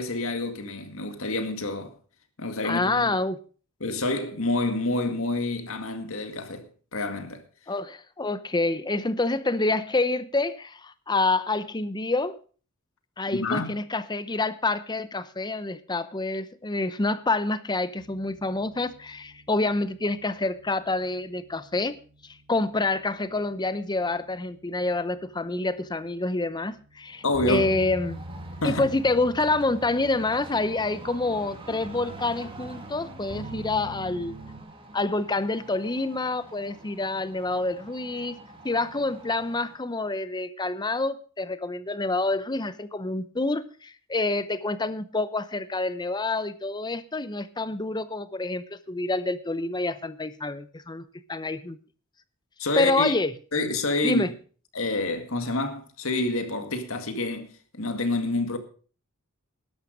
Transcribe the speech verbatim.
sería algo que me, me gustaría mucho. Me gustaría ah, mucho. Pero soy muy, muy, muy amante del café, realmente. Oh, ok, eso entonces tendrías que irte a, al Quindío. Ahí pues tienes que hacer, ir al Parque del Café, donde está pues es unas palmas que hay que son muy famosas. Obviamente tienes que hacer cata de, de café, comprar café colombiano y llevarte a Argentina, llevarle a tu familia, a tus amigos y demás. Obvio. Eh, y pues si te gusta la montaña y demás, hay, hay como tres volcanes juntos, puedes ir a, al, al volcán del Tolima, puedes ir al Nevado del Ruiz. Si vas como en plan más como de, de calmado, te recomiendo el Nevado del Ruiz, hacen como un tour, eh, te cuentan un poco acerca del nevado y todo esto, y no es tan duro como por ejemplo subir al del Tolima y a Santa Isabel, que son los que están ahí juntos. Soy, Pero oye, soy, soy, dime. Eh, ¿Cómo se llama? Soy deportista, así que no tengo ningún problema.